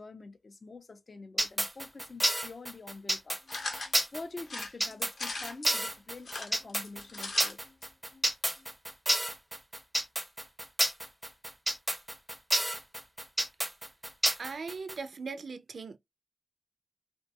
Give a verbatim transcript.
enjoyment is more sustainable than focusing purely on willpower. What do you think? Should habits be fun, discipline, or a combination of both? I definitely think